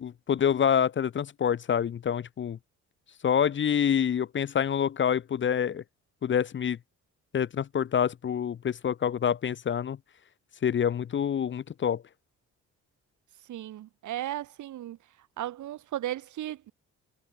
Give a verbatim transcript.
o- poder usar teletransporte, sabe? Então, tipo, só de eu pensar em um local e puder, pudesse me teletransportar para esse local que eu tava pensando, seria muito, muito top. Sim, é assim, alguns poderes que